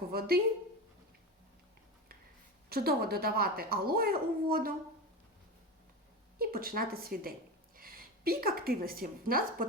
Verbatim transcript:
води. Чудово додавати алоє у воду і починати свій день. Пік активності в нас